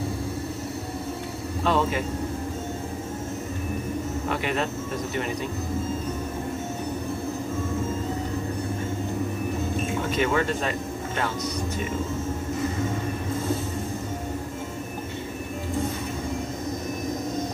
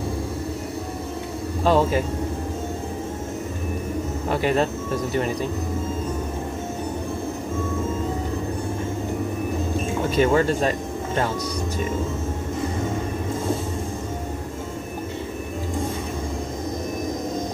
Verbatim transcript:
Oh, okay. Okay, that doesn't do anything. Okay, where does that bounce to?